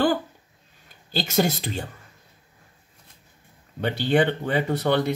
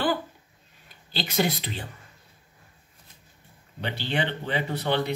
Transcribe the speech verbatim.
to x raised to m. But here we have to solve this